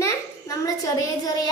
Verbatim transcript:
നമ്മൾ ചെറിയ ചെറിയ